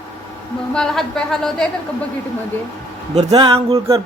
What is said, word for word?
मग मला हातपाय हलवता येतात का बकेटमध्ये? बरं जा आंघोळ कर,